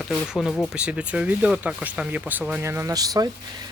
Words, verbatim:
телефону в описі до цього відео, також там є посилання на наш сайт.